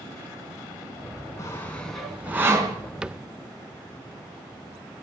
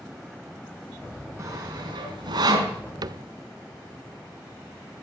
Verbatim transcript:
(no speech)